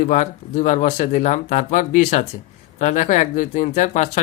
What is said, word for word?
দুইবার দুইবার বসে দিলাম, তারপর বিশ আছে, তাহলে দেখো এক দুই তিন চার পাঁচ ছয়